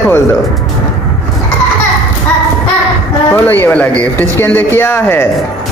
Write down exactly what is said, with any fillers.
खोल दो, खोलो ये वाला गिफ्ट। इसके अंदर क्या है?